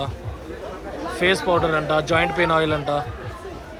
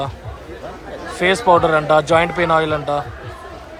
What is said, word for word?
Face powder అంట, joint pain oil అంట.